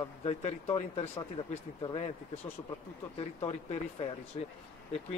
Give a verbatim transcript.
dai territori interessati da questi interventi, che sono soprattutto territori periferici e quindi